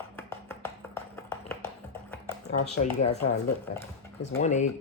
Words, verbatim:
I'll show you guys how it looked. It's one egg.